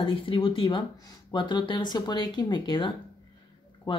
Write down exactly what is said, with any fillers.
distributiva, cuatro tercios por X me queda